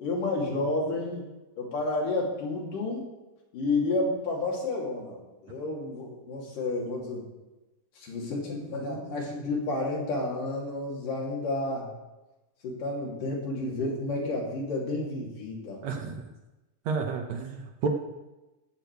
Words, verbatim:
eu mais jovem, eu pararia tudo e iria para Barcelona. Eu, não sei, vou dizer, se você tiver mais de quarenta anos, ainda você está no tempo de ver como é que a vida é bem vivida.